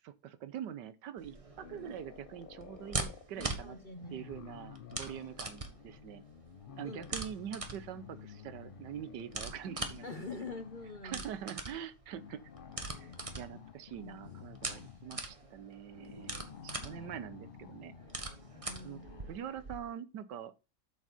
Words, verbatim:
そっかそっか。でもね、多分いっぱくぐらいが逆にちょうどいいぐらいかなっていう風なボリューム感ですね。あの逆ににはくさんぱくしたら何見ていいか分かんないな。いや、懐かしいな。金沢行きましたね。よねんまえなんですけどね。あの藤原さん、なんか、